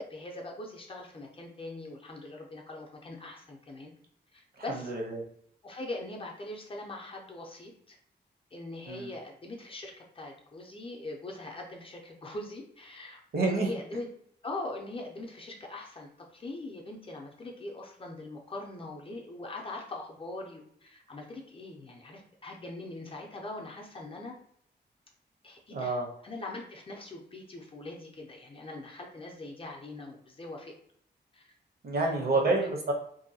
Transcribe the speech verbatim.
بهذا بقى جوزي اشتغل في مكان تاني والحمد لله ربنا كرمه في مكان أحسن كمان، الحمد بس لله. أُفاجأ إن هي باعتة لي رسالة مع حد وسيط، إن هي إمم. قدّمت في الشركة بتاعة جوزي، جوزها قدّم في شركة جوزي، وإن هي تاني! قدّمت آه، إن هي قدّمت في شركة أحسن، طَب ليه يا بنتي أنا عملت لِك إيه أصلًا للمقارنة وليه وقاعدة عارفة أخباري، عملت لِك إيه؟ يعني عارف هتجنّني، من ساعتها بقى وأنا حاسة إن أنا إيه ده! آه. أنا اللي عملت في نَفْسي وفي بيتي وفي ولادي كده، يعني أنا اللي دخّلت ناس زي دي علينا وإزاي وافقت؟ يعني هو باين بصراحة